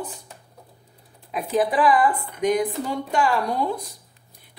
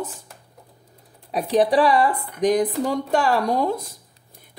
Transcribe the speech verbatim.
Aquí atrás desmontamos.